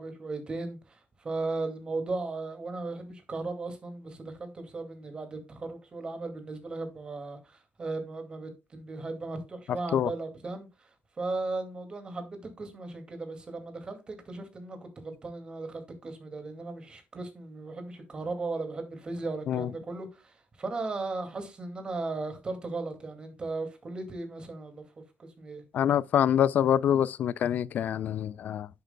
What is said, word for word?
شويتين. فالموضوع وانا ما بحبش الكهرباء اصلا، بس دخلته بسبب ان بعد التخرج سوق العمل بالنسبه لي هيبقى آه، ما ما بت- هيبقى مفتوح شويه عن باقي مفتوح. الاقسام. فالموضوع انا حبيت القسم عشان كده، بس لما دخلت اكتشفت ان انا كنت غلطان ان انا دخلت القسم ده، لان انا مش قسم ما بحبش الكهرباء ولا بحب الفيزياء ولا الكلام ده مم. كله. فانا حاسس ان انا اخترت غلط. يعني انت في كلية ايه مثلا، ولا في في قسم ايه؟ انا في هندسة برضو بس ميكانيكا يعني.